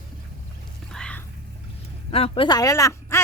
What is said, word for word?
อ้าวไปใส่แล้วล่ะ